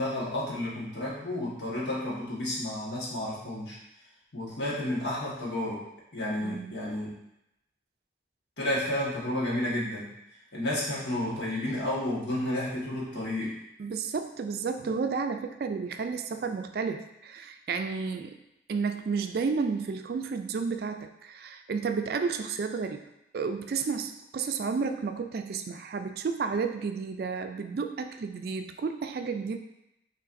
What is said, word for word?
أنا القطر اللي كنت راكبه واضطريت أركب أتوبيس مع ناس معرفهمش، وطلعت من أحلى التجارب يعني يعني طلعت فعلا تجربة جميلة جدا. الناس كانوا طيبين أوي وفضلنا نحكي طول الطريق. بالضبط، بالضبط، هو ده على فكرة اللي بيخلّي السفر مختلف، يعني إنك مش دايمًا في الcomfort zone بتاعتك، أنت بتقابل شخصيات غريبة، وبتسمع س قصص عمرك ما كنت هتسمعها، بتشوف عادات جديدة، بتدوق أكل جديد، كل حاجة جديدة